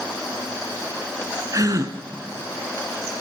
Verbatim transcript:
(no speech)